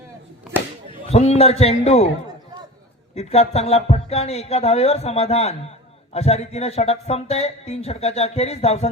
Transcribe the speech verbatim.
सुंदर चेंडू, तितकाच चांगला फटका आणि एका धावेवर समाधान. अशा रीतीने षटक संपते. तीन षटकाच्या अखेरीस धावसंख्या